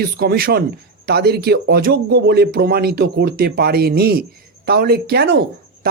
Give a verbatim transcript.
commission তাদেরকে অযোগ্য বলে প্রমাণিত করতে পারেনি, তাহলে কেন